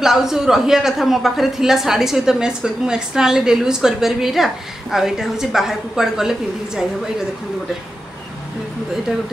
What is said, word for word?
Blouse रही कथा मो पाखे थिला साड़ी सहित मैच करके मुझे एक्सटर्नाली डेली यूज करें यहाँ आईटा हूँ बाहर को कड़े गले पिंधिक जाइए। यहाँ देखो गोटे देखो यहाँ गोटे